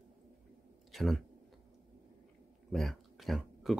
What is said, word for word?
저는 뭐야 그냥 끄고